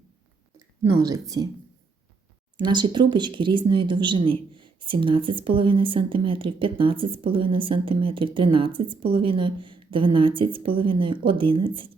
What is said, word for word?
Ножиці. Наші трубочки різної довжини. сімнадцять з половиною сантиметрів, п'ятнадцять з половиною сантиметрів, тринадцять з половиною, дванадцять з половиною, одинадцять